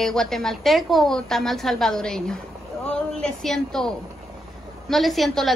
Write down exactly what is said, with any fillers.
guatemalteco o tamal salvadoreño. Yo le siento, no le siento la